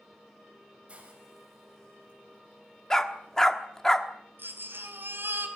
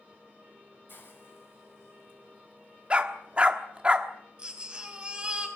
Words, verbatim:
(no speech)